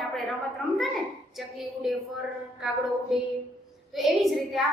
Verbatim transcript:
આપણે રમત રમતા ને ચકલી ઉડે ફર કાગડો ઉડે, તો એવી જ રીતે આ